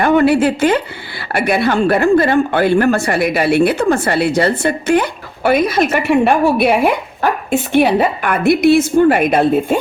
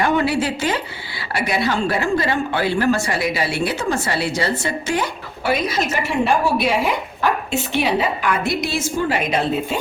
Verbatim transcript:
होने देते हैं। अगर हम गरम गरम ऑयल में मसाले डालेंगे तो मसाले जल सकते हैं। ऑयल हल्का ठंडा हो गया है, अब इसके अंदर आधी टी स्पून राई डाल देते हैं।